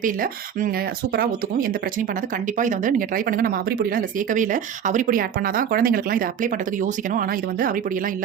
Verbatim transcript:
இல்லை, சூப்பராக ஒத்துக்கும், எந்த பிரச்சனையும் பண்ணாது. கண்டிப்பாக இதை வந்து நீங்கள் ட்ரை பண்ணுங்கள். நம்ம அவரி பொடியெல்லாம் இதில் சேர்க்கவே இல்லை. அவரி பொடி ஆட் பண்ணால் தான் குழந்தைங்களுக்குலாம் இதை அப்ளை பண்ணுறதுக்கு யோசிக்கணும். ஆனால் இது வந்து அவரி பொடியெல்லாம் இல்லை.